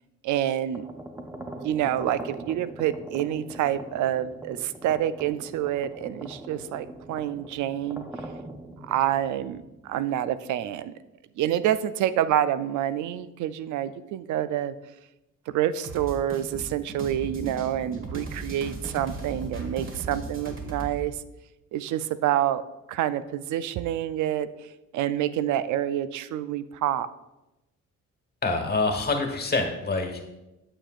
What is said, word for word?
And, you know, like, if you didn't put any type of aesthetic into it and it's just like plain Jane, I'm I'm not a fan. And it doesn't take a lot of money because you know you can go to thrift stores essentially, you know, and recreate something and make something look nice. It's just about kind of positioning it and making that area truly pop. Yeah, a hundred percent. Like